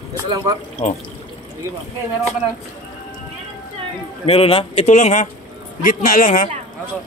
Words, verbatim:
Ito lang po. Oh. Sige po. Okay, meron ka pa na. Meron na? Ito lang ha? Gitna lang ha?